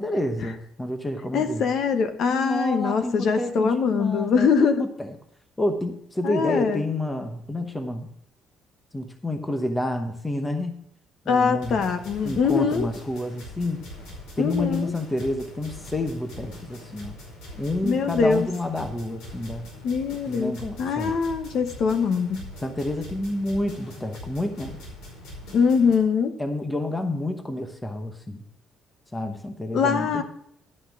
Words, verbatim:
Beleza, onde eu te É recomendei. sério? Ai, Não, lá tem nossa, já boteco estou amando. demais, é tudo boteco. Ô, tem, pra você ter ideia, tem É. uma, como é que chama? Assim, tipo uma encruzilhada, assim, né? Um, Ah, onde tá. encontra Uhum, umas ruas assim. Tem uma ali na uhum. Santa Teresa que tem uns seis botecos, assim, ó. Um, Meu cada um de um Deus. lado da rua, assim, da, Meu do Deus. negócio, ó. Ah, já estou amando. Santa Teresa tem muito boteco, muito mesmo. Uhum. É, mu- e é um lugar muito comercial, assim, sabe? Santa Teresa é muito. Lá,